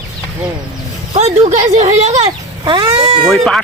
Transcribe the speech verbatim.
কই দুকে যে হয়ে যাবে হ্যাঁ ওই পাশ